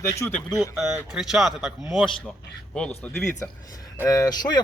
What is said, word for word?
Де чути, буду е, кричати так мощно, голосно. Дивіться, е, що я